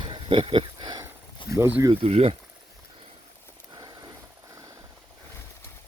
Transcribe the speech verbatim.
Nasıl götüreceğim?